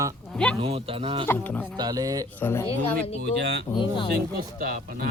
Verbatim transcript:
నూతన స్థలే భూమి పూజ శంకుస్థాపన